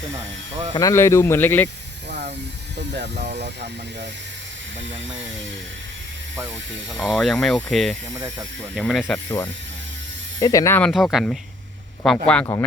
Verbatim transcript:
หน่อยเพราะฉะนั้นเลยดูเหมือนเล็กๆว่าต้นแบบเราเราทำมันก็มันยังไม่ค่อยโอเคเท่าไหร่อ๋อยังไม่โอเคยังไม่ได้สัดส่วนยังไม่ได้สัดส่วนเอ๊ะแต่หน้ามันเท่ากันไหมความกว้างของ